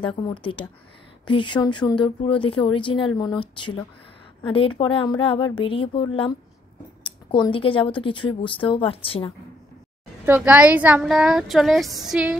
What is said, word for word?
দেখো মূর্তিটা ভীষণ সুন্দর, পুরো দেখে অরিজিনাল মনে হচ্ছিল। আর এরপরে আমরা আবার বেরিয়ে পড়লাম, কোন দিকে যাবো তো কিছুই বুঝতেও পারছি না। তো গাইজ আমরা চলে এসেছি